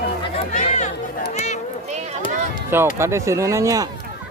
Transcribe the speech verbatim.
Sok, ada sini nanya.